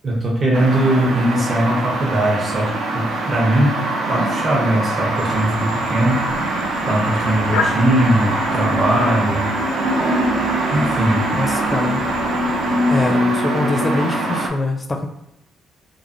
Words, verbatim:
Eu tô querendo iniciar na faculdade, só que, tipo, pra mim, tá puxado, né? Você tá questão de filho pequeno, tá uma questão de rotina, trabalho, enfim. Nossa, cara. É, o seu contexto é bem difícil, né? Você tá com